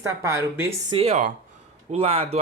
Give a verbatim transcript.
Tapar o B C, ó, o lado